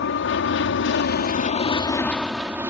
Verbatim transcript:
(no speech)